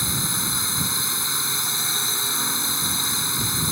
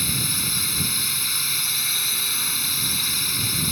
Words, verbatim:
(no speech)